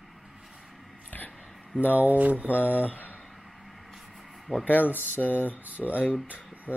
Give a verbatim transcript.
Now uh, what else? Uh, so I would